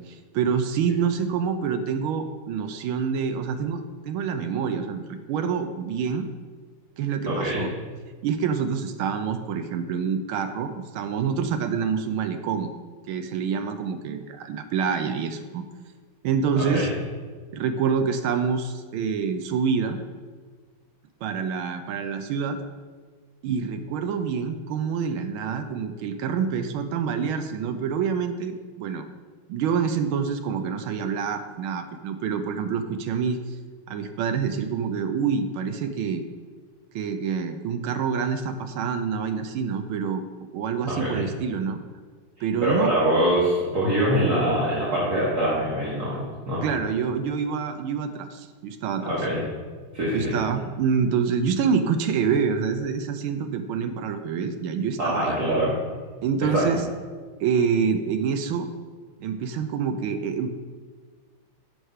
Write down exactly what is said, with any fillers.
pero sí, no sé cómo, pero tengo noción de, o sea, tengo, tengo la memoria, o sea, recuerdo bien qué es lo que Ok. pasó. Y es que nosotros estábamos, por ejemplo, en un carro, estábamos, nosotros acá tenemos un malecón, que se le llama como que a la playa y eso, ¿no? Entonces, Ok. recuerdo que estábamos eh, subida para la, para la ciudad y recuerdo bien cómo de la nada, como que el carro empezó a tambalearse, ¿no? Pero obviamente, bueno, yo en ese entonces como que no sabía hablar, nada, pues, ¿no? Pero por ejemplo escuché a mis, a mis padres decir como que, uy, parece que, que, que- que un carro grande está pasando, una vaina así, ¿no? Pero, o algo así por el Ok. estilo, ¿no? Pero Pero para no, vos, vos ibas en la, en la parte de atrás, me imagino, ¿no? claro, yo, yo iba, yo iba atrás, yo estaba Ok. atrás. Sí, Yo sí, sí. estaba, entonces, yo estaba en mi coche de bebé, o sea, ese, ese asiento que ponen para los bebés, ya, yo estaba Ah, ahí. claro. Entonces, Exacto. eh, en eso empiezan como que, eh,